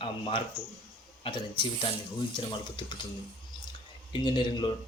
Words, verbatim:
ఆ మార్పు అతని జీవితాన్ని ఊహించిన మార్పు తిప్పుతుంది. ఇంజనీరింగ్లో